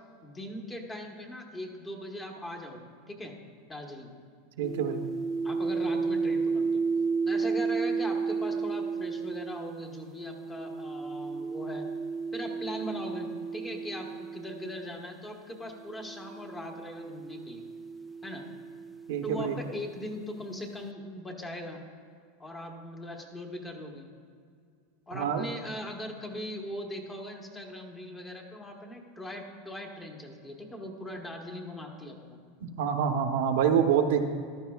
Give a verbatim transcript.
दिन के टाइम पे ना एक दो बजे आप आ जाओ, ठीक है, दार्जिलिंग। ठीक है भाई। आप अगर रात में ट्रेन पकड़ते हो तो ऐसा क्या रहेगा कि आपके पास थोड़ा फ्रेश वगैरह होगे, जो भी आपका आ, वो है। फिर आप प्लान बनाओगे, ठीक है, कि आपको किधर किधर जाना है, तो आपके पास पूरा शाम और रात रहेगा घूमने के लिए, है ना। ठीक तो है वो आपका भाई। एक दिन तो कम से कम बचाएगा, और आप मतलब एक्सप्लोर भी कर लोगे। और आपने हाँ। अ, अगर कभी वो देखा होगा इंस्टाग्राम रील वगैरह पे, वहां पे ना एक टॉय टॉय ट्रेन चलती है, ठीक है, वो पूरा दार्जिलिंग घुमाती है आपको। हाँ हाँ हाँ हाँ हाँ भाई, वो बहुत देख